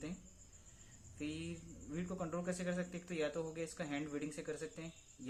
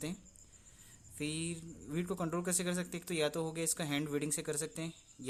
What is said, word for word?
हैं। फिर वीड को कंट्रोल कैसे कर सकते हैं, तो या तो हो गया इसका हैंड वीडिंग से कर सकते हैं